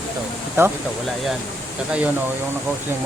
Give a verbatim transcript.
Ito. Ito? Ito, wala yan. Saka yun o, yung nakausling